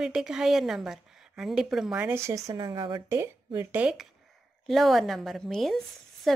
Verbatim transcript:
we take higher number. And ఇప్పుడు minus చేస్తున్నాం కాబట్టి we take lower number means